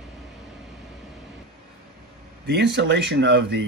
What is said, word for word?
The installation of the